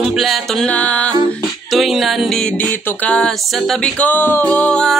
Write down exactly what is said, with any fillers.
kumpleto na tuwing nandito ka sa tabi ko.